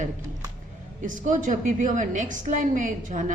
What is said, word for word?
की। इसको जब भी हमें नेक्स्ट लाइन में जाना